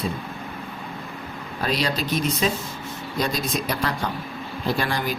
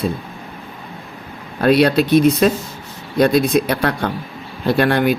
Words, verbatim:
আৰু ইয়াতে কি দিছে ইয়াতে দিছে এটা কাম সেইকাৰণে আমি